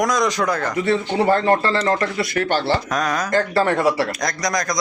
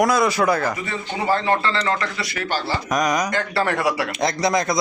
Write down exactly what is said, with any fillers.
পনেরোশো টাকা। যদি কোনো ভাই নটা নেয়, নটা কিন্তু সেই পাগলা, হ্যাঁ একদম এক হাজার টাকা, একদম এক হাজার।